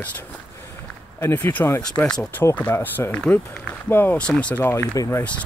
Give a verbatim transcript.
And if you try and express or talk about a certain group, well, someone says, oh, you're being racist.